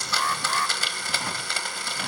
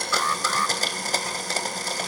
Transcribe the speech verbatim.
(no speech)